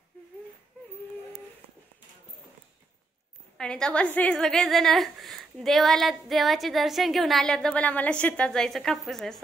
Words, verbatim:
आणि तबस हे सगळेजण देवाला देवाचे दर्शन घेऊन आल्यावर तबल आम्हाला शेतात जायचं कापूस आहे.